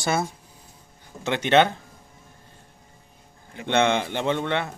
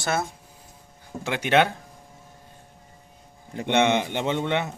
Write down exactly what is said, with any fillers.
a retirar la, la válvula